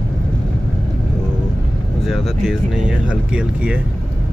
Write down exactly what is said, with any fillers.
तो ज़्यादा तेज़ नहीं है, हल्की हल्की है।